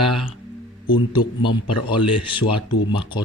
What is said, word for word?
untuk memperoleh suatu mahkota